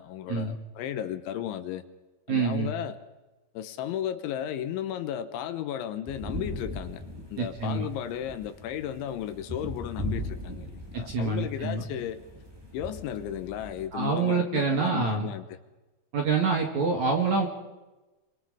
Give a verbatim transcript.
அவங்களோட ம். ப்ரைட் அது, கர்வம் அது. அந்த அவங்க ம்ஹ்ம். சமூகத்தில இன்னமும் அந்த பாகுபாட வந்து நம்பிட்டு இருக்காங்க. அந்த நிச்சயமா. பாகுபாடு, அந்த ப்ரைட் வந்து அவங்களுக்கு சோறு போடும்னு நம்பிட்டு இருக்காங்க இல்லைங்களா? நிச்சயமா, அவங்களுக்கு நிச்சயமா. ஏதாச்சு யோசனை இருக்குதுங்களா? இது மூலமா அவங்களுக்கு என்னன்னா மாறலான்ட்டு. உங்களுக்கு என்னன்னா இப்போ அவங்கலாம்